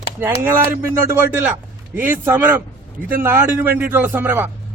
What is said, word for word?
ഞങ്ങളാരും പിന്നോട്ട് പോയിട്ടില്ല. ഈ സമരം ഇത് നാടിനു വേണ്ടിയിട്ടുള്ള സമരമാണ്.